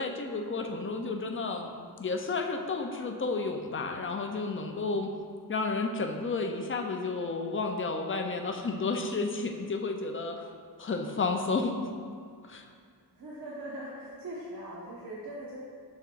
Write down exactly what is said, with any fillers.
在这个过程中就真的也算是斗智斗勇吧，然后就能够让人整个一下子就忘掉外面的很多事情，就会觉得很放松。